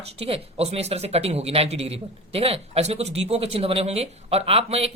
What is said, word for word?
ठीक है, और उसमें इस तरह से कटिंग होगी नाइन्टी डिग्री पर, ठीक है। इसमें कुछ दीपों के चिन्ह बने होंगे और आप में एक